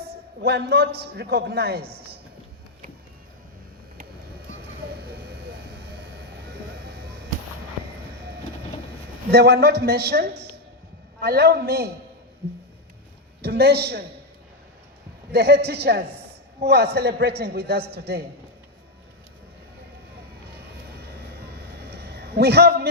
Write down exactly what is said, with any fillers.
were not recognized. They were not mentioned. Allow me to mention the head teachers who are celebrating with us today. We have